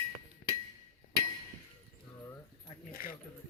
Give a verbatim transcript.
All right. I can't talk to the